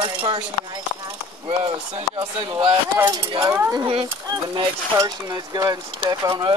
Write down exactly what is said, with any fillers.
First person, well, as soon as y'all see the last person go, mm-hmm. the next person, let's go ahead and step on up.